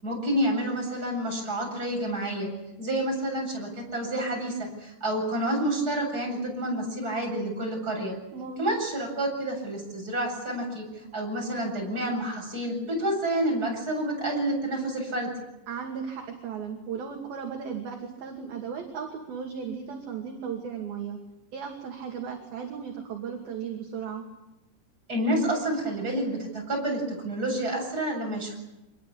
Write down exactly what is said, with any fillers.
ممكن يعملوا مثلا مشروعات ري جماعية زي مثلا شبكات توزيع حديثة أو قنوات مشتركة يعني تضمن نصيب عادل لكل قرية. كمان ممكن. الشراكات كده في الاستزراع السمكي أو مثلا تجميع المحاصيل بتوزع يعني المكسب وبتقلل التنافس الفردي. عندك حق فعلا، ولو القرى بدأت بقى تستخدم أدوات أو تكنولوجيا جديدة لتنظيم توزيع المياه، ايه أكتر حاجة بقى تساعدهم يتقبلوا التغيير بسرعة؟ الناس أصلا خلي بالك بتتقبل التكنولوجيا أسرع لما يشوفوا